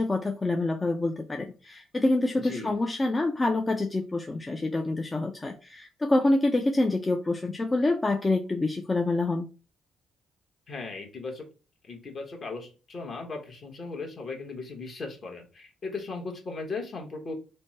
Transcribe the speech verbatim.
কথা খোলামেলাভাবে বলতে পারেন। এতে কিন্তু শুধু জি। সমস্যা না, ভালো কাজের যে প্রশংসা সেটাও কিন্তু সহজ হয়। তো কখনো কি দেখেছেন যে কেউ প্রশংসা করলে বাকিরা একটু বেশি খোলামেলা হন? হ্যাঁ, ইতিবাচক ইতিবাচক আলোচনা বা প্রশংসা হলে সবাই কিন্তু বেশি বিশ্বাস করেন। এতে সংকোচ কমে যায়, সম্পর্ক